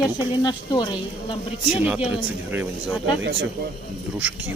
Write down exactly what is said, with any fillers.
Ціна тридцять гривень за одиницю дружків.